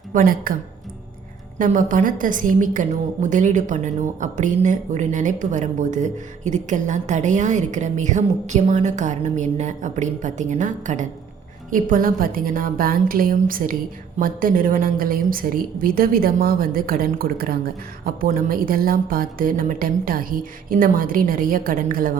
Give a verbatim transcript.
வணக்கம். நம்ம பணத்தை சேமிக்கணும், முதலீடு பண்ணணும் அப்படின்னு ஒரு நினைப்பு வரும்போது இதுக்கெல்லாம் தடையாக இருக்கிற மிக முக்கியமான காரணம் என்ன அப்படின்னு பார்த்திங்கன்னா கடன். இப்போல்லாம் பார்த்திங்கன்னா பேங்க்லேயும் சரி மற்ற நிறுவனங்களையும் சரி விதவிதமாக வந்து கடன் கொடுக்குறாங்க. அப்போது நம்ம இதெல்லாம் பார்த்து நம்ம டெம்ப்ட் ஆகி இந்த மாதிரி நிறைய கடன்களை